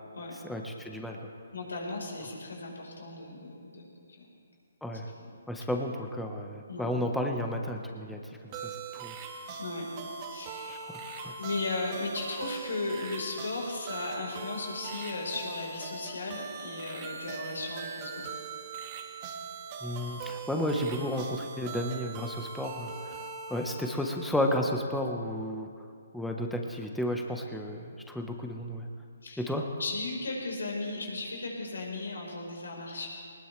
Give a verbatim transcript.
C'est ouais, tu te fais du mal, quoi. Ouais, ouais, c'est pas bon pour le corps, heu, bah, on en parlait hier matin, un truc négatif comme ça, c'est pourri, je crois, ouais. Mmh, ouais, moi, j'ai beaucoup rencontré d'amis, heu, grâce au sport, heu, ouais, c'était soit soit grâce au sport ou ou à d'autres activités, ouais, je pense que j'ai trouvé beaucoup de monde, ouais. Et toi?